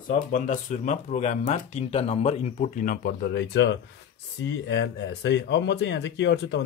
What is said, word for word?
सबभन्दा सुरुमा प्रोग्राममा तीनटा नम्बर इनपुट लिन पर्दो रहेछ सीएलएस है। अब म चाहिँ यहाँ चाहिँ के गर्छु त